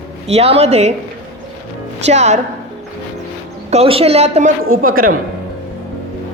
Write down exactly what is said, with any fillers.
यामध्ये चार कौशल्यात्मक उपक्रम